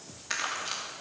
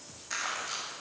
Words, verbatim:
(no speech)